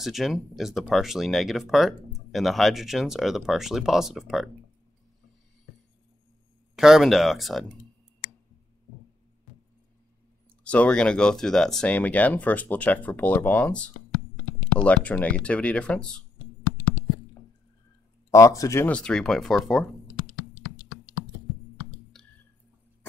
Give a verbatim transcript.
Oxygen is the partially negative part, and the hydrogens are the partially positive part. Carbon dioxide. So we're going to go through that same again. First we'll check for polar bonds, electronegativity difference. Oxygen is three point four four.